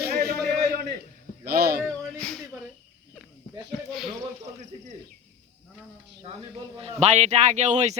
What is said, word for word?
ভাই এটা আগেও হয়েছে।